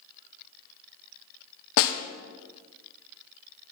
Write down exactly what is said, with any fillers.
(no speech)